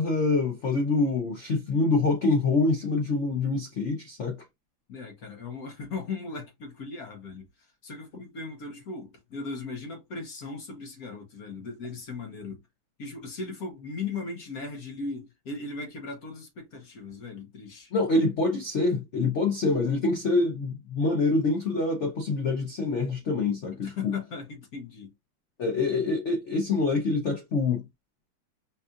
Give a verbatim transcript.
uh, fazendo o chifrinho do rock and roll em cima de um, de um skate, saca? É, cara, é um, é um moleque peculiar, velho. Só que eu fico me perguntando, tipo, meu Deus, imagina a pressão sobre esse garoto, velho, de- dele ser maneiro. E, tipo, se ele for minimamente nerd, ele, ele, ele vai quebrar todas as expectativas, velho. Triste. Não, ele pode ser, ele pode ser, mas ele tem que ser maneiro dentro da, da possibilidade de ser nerd também, saca? Tipo, Entendi. é, é, é, é, esse moleque, ele tá, tipo,